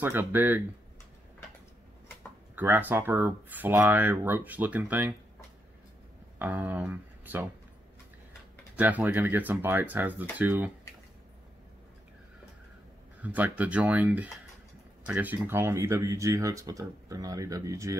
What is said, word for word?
like a big grasshopper, fly, roach looking thing. Um, so definitely gonna get some bites. Has the two, it's like the joined, I guess you can call them E W G hooks, but they're they're not E W G.